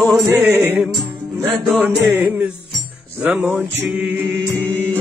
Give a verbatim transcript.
ندانیم ندانیم زمان چی